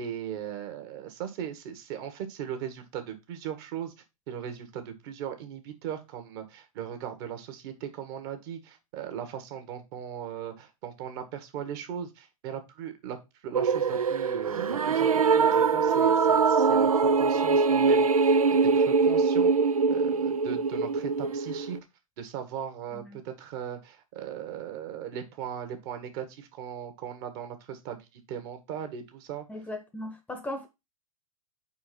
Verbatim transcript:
Et heu, ça, c'est c'est c'est en fait, c'est le résultat de plusieurs choses. C'est le résultat de plusieurs inhibiteurs comme le regard de la société, comme on a dit, heu, la façon dont on, heu, dont on aperçoit les choses. Mais la plus la plus la chose la plus, heu, la plus importante, je pense, c'est c'est c'est notre conscience nous-mêmes, d'être conscient, heu, de de notre état psychique, de savoir, heu, peut-être, heu heu, les points les points négatifs qu'on qu'on a dans notre stabilité mentale et tout ça. Exactement. Parce qu'en